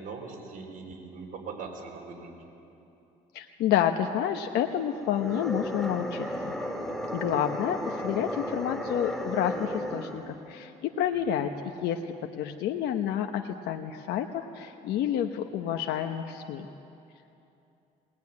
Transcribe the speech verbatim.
новости и не попадаться на выдумки. Да, ты знаешь, этому вполне можно научиться. Главное– сверять информацию в разных источниках и проверять, есть ли подтверждения на официальных сайтах или в уважаемых СМИ.